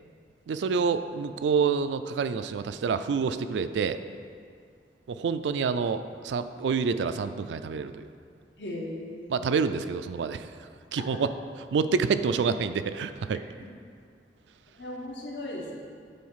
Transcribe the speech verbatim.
でそれを向こうの係の人に渡したら封をしてくれて、もう本当にあのお湯入れたらさんぷんかんで食べれるという。へまあ食べるんですけどその場で基本は持って帰ってもしょうがないんではい。